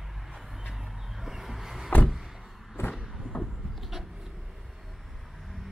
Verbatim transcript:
(no speech)